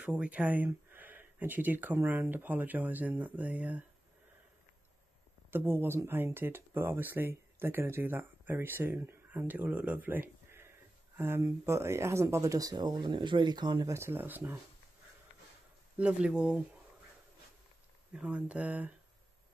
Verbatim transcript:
before we came, and she did come round apologising that the uh, the wall wasn't painted, but obviously they're going to do that very soon and it will look lovely. Um, but it hasn't bothered us at all, and it was really kind of her to let us know. Lovely wall behind there.